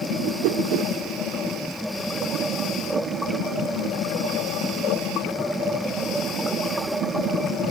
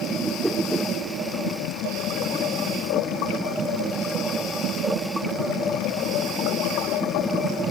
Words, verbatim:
(no speech)